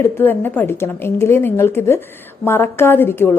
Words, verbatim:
എടുത്ത് തന്നെ പഠിക്കണം, എങ്കിലേ നിങ്ങൾക്കിത് മറക്കാതിരിക്കുകയുള്ളൂ.